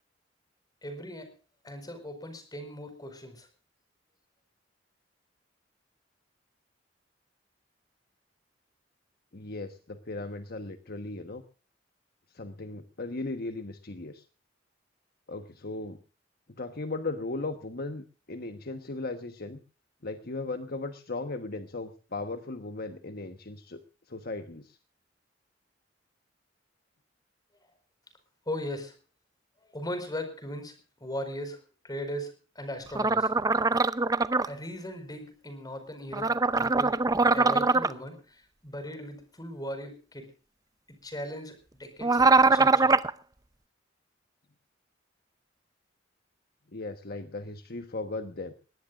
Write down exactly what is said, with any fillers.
Every a- answer opens ten more questions. Yes, the pyramids are literally, you know, something uh, really, really mysterious. Okay, so talking about the role of women in ancient civilization, like you have uncovered strong evidence of powerful women in ancient so- societies. Oh, yes, women were queens, warriors, traders, and astronomers. A recent dig in northern Iran uncovered a Viking woman buried with full warrior kit. It challenged decades of assumption. Yes, like the history forgot them.